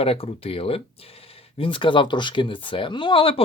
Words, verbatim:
перекрутили. Він сказав трошки не це. Ну, але